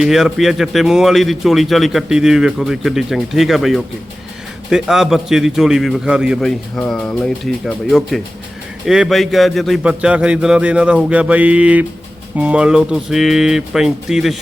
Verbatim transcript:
ਹਜ਼ਾਰ ਰੁਪਇਆ ਚਿੱਟੇ ਮੂੰਹ ਵਾਲੀ ਦੀ ਝੋਲੀ ਝਾਲੀ ਕੱਟੀ ਦੀ ਵੀ ਵੇਖੋ ਤੁਸੀਂ ਕਿੱਡੀ ਚੰਗੀ। ਠੀਕ ਆ ਬਾਈ ਓਕੇ। ਤੇ ਆ ਬੱਚੇ ਦੀ ਝੋਲੀ ਵੀ ਵਿਖਾ ਦਈਏ ਬਾਈ। ਹਾਂ ਨਹੀਂ ਠੀਕ ਆ ਬਾਈ ਓਕੇ। ਇਹ ਬਾਈ ਜੇ ਤੁਸੀਂ ਬੱਚਾ ਖਰੀਦਣਾ ਤਾਂ ਇਹਨਾਂ ਦਾ ਹੋ ਗਿਆ ਬਾਈ ਮੰਨ ਲਓ ਤੁਸੀਂ ਪੈਂਤੀ ਤੇ